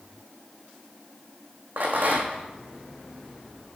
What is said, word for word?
(no speech)